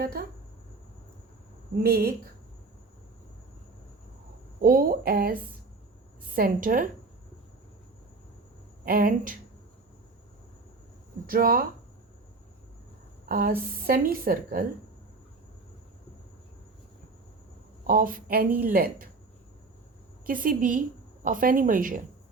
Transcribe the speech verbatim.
था make O as center and draw a semicircle of any length, किसी भी of any measure,